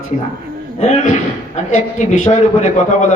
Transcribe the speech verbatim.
একটি বিষয়ের উপরে কথা বলা